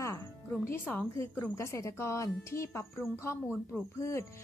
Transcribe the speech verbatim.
กลุ่มที่สองคือกลุ่มเกษตรกรที่ปรับปรุงข้อมูลปลูกพืช